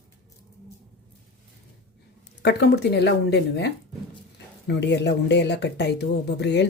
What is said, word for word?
ಕಟ್ಕೊಂಡ್ಬಿಡ್ತೀನಿ ಎಲ್ಲ ಉಂಡೆನೂ ನೋಡಿ. ಎಲ್ಲ ಉಂಡೆ ಎಲ್ಲ ಕಟ್ಟಾಯಿತು. ಒಬ್ಬೊಬ್ರು ಹೇಳ್ತಾರೆ